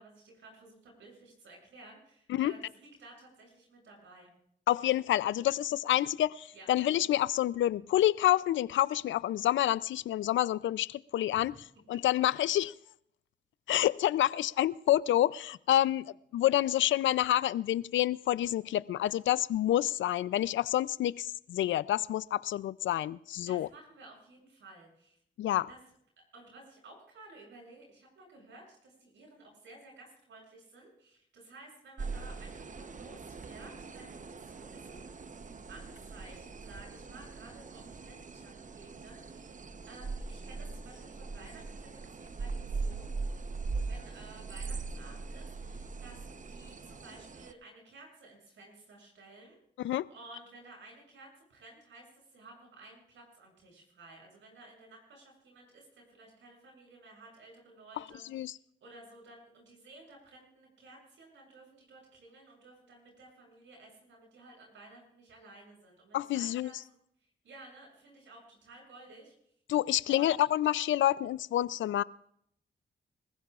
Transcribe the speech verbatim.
Was ich dir gerade versucht habe, bildlich zu erklären, mhm. das liegt da tatsächlich mit dabei. Auf jeden Fall. Also das ist das Einzige. Ja. Dann will ich mir auch so einen blöden Pulli kaufen. Den kaufe ich mir auch im Sommer. Dann ziehe ich mir im Sommer so einen blöden Strickpulli an. Und dann mache ich, dann mache ich ein Foto, ähm, wo dann so schön meine Haare im Wind wehen vor diesen Klippen. Also das muss sein. Wenn ich auch sonst nichts sehe. Das muss absolut sein. So. Das machen wir auf jeden Fall. Ja. Das, und was ich auch gerade überlege, ich habe mal gehört, dass die Iren auch sehr, sehr gastfreundlich sind. Das heißt, wenn man da einfach losfährt, dann Anzeigen, sage ich mal, gerade auf die ländlicheren Gegenden. Ähm, ich kenne das zum Beispiel von Weihnachten, wenn es bei uns so, wenn äh, Weihnachtsabend ist, dass die zum Beispiel eine Kerze ins Fenster stellen mhm. und wenn da eine Kerze brennt, heißt es, sie haben noch einen Platz am Tisch frei. Also wenn da in der Nachbarschaft jemand ist, der vielleicht keine Familie mehr hat, ältere Leute Ach, oder so, dann und die sehen, da brennt ein Kerzchen, dann dürfen die dort klingeln und dürfen dann mit der Familie essen, damit die halt an Weihnachten nicht alleine sind. Und Ach, wie süß. Ja, ne, finde ich auch total goldig. Du, ich klingel auch und marschiere Leuten ins Wohnzimmer.